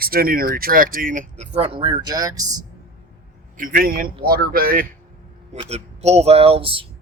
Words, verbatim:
extending and retracting the front and rear jacks. Convenient water bay with the pull valves